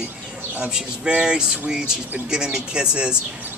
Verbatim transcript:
Um, she's very sweet. She's been giving me kisses.